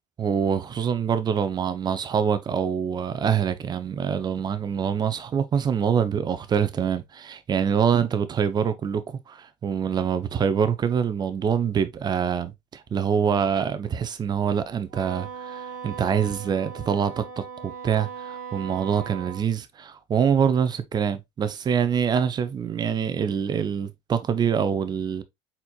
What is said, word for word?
وخصوصا برضه لو مع مع أصحابك أو أهلك، يعني لو معاك لو مع أصحابك مثلا الوضع بيبقى مختلف تمام. يعني الوضع أنت بتهيبروا كلكوا، ولما بتهيبروا كده الموضوع بيبقى اللي هو بتحس إن هو لأ، أنت أنت عايز تطلع طاقتك وبتاع، والموضوع كان لذيذ. وهم برضه نفس الكلام، بس يعني أنا شايف يعني ال- الطاقة دي أو